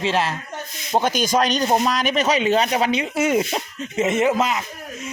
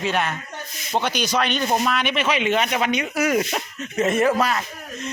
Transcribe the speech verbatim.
พี่นะปกติซอยนี้ที่ผมมานี่ไม่ค่อยเหลือแต่วันนี้อื้อเหลือเยอะมาก